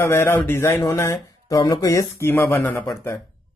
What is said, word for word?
Ware house design होना है तो हम लोग को ये स्कीमा बनाना पड़ता है।